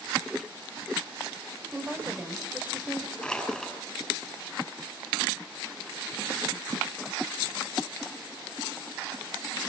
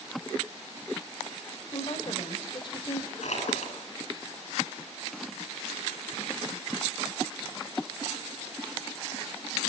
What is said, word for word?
And both of them, just between